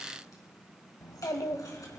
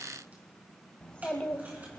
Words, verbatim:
Aduh.